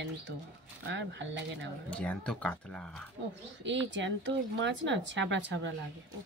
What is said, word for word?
জ্যান্ত আর ভাল লাগে না আমার। জ্যান্ত কাতলা, ও এই জ্যান্ত মাছ না ছাবড়া ছাবড়া লাগে।